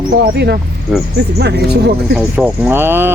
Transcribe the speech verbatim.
พอที่เนาะนี่สิมาให้โชคให้โชคนะ